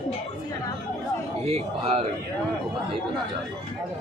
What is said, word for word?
एक बार उनको बधाई देना चाहता हूँ।